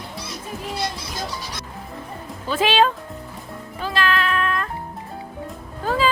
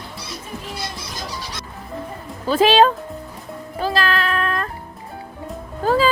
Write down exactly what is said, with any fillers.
오세요. 웅아. 웅아.